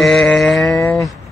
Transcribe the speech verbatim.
Eh...